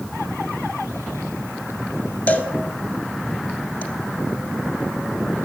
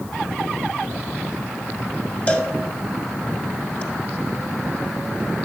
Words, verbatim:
(no speech)